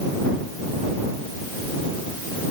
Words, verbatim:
(no speech)